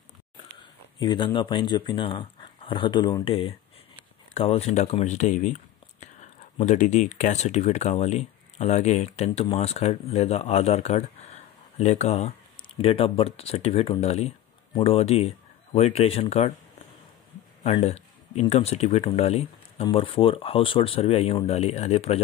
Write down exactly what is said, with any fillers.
ఈ విధంగా పైన చెప్పిన అర్హతలు ఉంటే కావాల్సిన డాక్యుమెంట్స్ అయితే ఇవి. మొదటిది క్యాస్ట్ సర్టిఫికేట్ కావాలి, అలాగే టెన్త్ మార్క్స్ కార్డ్ లేదా ఆధార్ కార్డ్ లేక డేట్ ఆఫ్ బర్త్ సర్టిఫికేట్ ఉండాలి. మూడవది white ration card and income certificate ఉండాలి. Number four house hold survey అయ్యి ఉండాలి, అదే ప్రజా